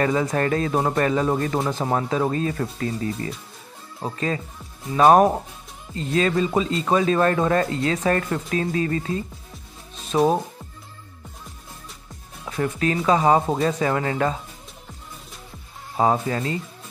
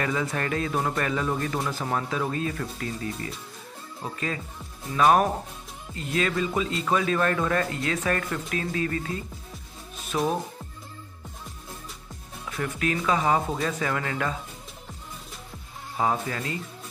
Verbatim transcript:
Parallel side है, ये दोनों पैरेलल हो गई, दोनों समांतर हो गई, ये फिफ्टीन दी हुई है। ओके, नाउ ये बिल्कुल इक्वल डिवाइड हो रहा है, ये साइड फिफ्टीन दी हुई थी, सो फिफ्टीन का हाफ हो गया सेवन एंड हाफ यानी